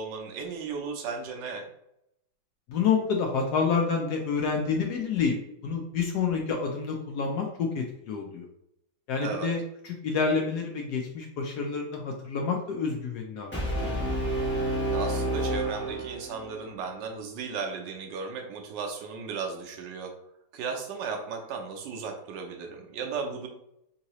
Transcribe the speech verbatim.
olmanın en iyi yolu sence ne? Bu noktada hatalardan ne öğrendiğini belirleyip bunu bir sonraki adımda kullanmak çok etkili oluyor. Yani bir Evet. de küçük ilerlemeleri ve geçmiş başarılarını hatırlamak da öz güvenini arttırıyor. Ya, aslında çevremdeki insanların benden hızlı ilerlediğini görmek motivasyonumu biraz düşürüyor. Kıyaslama yapmaktan nasıl uzak durabilirim? Ya da bu